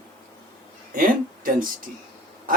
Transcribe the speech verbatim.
and density.